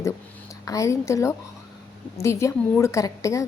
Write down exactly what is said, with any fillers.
ఐదింటిలో దివ్య మూడు కరెక్ట్గా